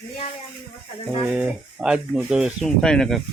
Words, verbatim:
હવે આજનું તો શું થાય ને કાંક